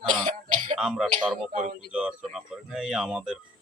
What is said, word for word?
আমরা কর্ম করে পুজো অর্চনা করি না, এই আমাদের